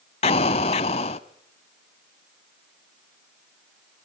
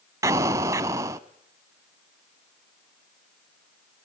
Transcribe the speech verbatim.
(no speech)